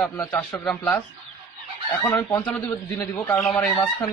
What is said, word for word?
আপনার চারশো গ্রাম প্লাস। এখন আমি পঞ্চান্ন দিনে দিব, কারণ আমার এই মাঝখানে